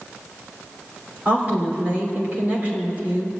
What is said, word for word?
Often of late, in connection with you,